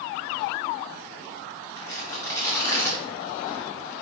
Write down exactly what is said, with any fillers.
(no speech)